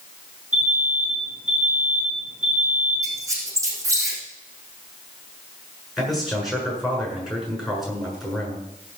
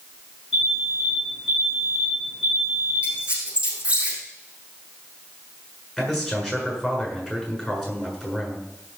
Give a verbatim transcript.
At this juncture, her father entered and Carlton left the room.